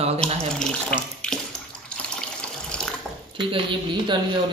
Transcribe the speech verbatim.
डाल देना है ब्लीच का। ठीक है, ये ब्लीच डाली है और